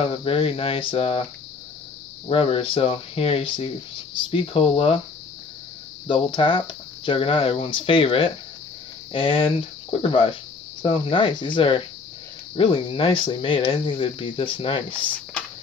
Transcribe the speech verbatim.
a very nice uh, rubber. So here you see Speed-Cola, Double Tap, Juggernaut, everyone's favorite, and Quick Revive. So nice. These are really nicely made. I didn't think they'd be this nice.